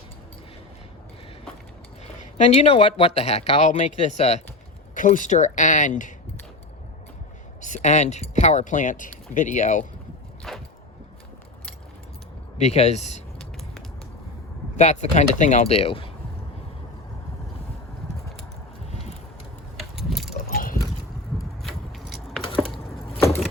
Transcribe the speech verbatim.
And you know what? What the heck? I'll make this a coaster and and power plant video, because that's the kind of thing I'll do.